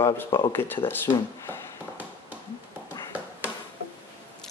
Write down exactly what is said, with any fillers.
but I'll get to that soon.